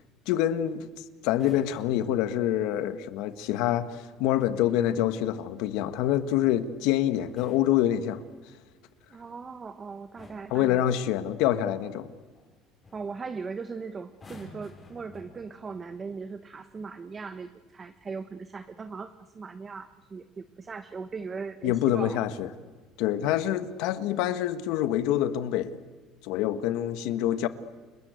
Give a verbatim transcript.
就跟咱这边城里或者是什么其他墨尔本周边的郊区的房子不一样，他们就是尖一点，跟欧洲有点像。哦哦，大概大概。为了让雪能掉下来那种。哦，我还以为就是那种，就比如说墨尔本更靠南边，就是塔斯马尼亚那种才才有可能下雪，但好像塔斯马尼亚就是也也不下雪，我就以为也不怎么下雪。对，它是它一般是就是维州的东北左右跟新州交